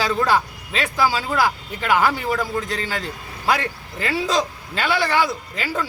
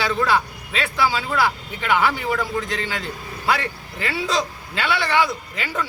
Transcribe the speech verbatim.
కూడా వేస్తామని కూడా ఇక్కడ హామీ ఇవ్వడం కూడా జరిగినది. మరి రెండు నెలలు కాదు రెండు